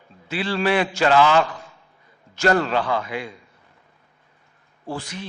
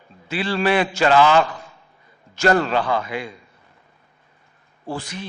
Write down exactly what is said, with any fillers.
दिल में चिराग जल रहा है, उसी